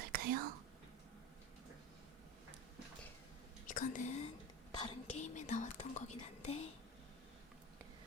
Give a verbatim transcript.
뭘까요? 이거는 다른 게임에 나왔던 거긴 한데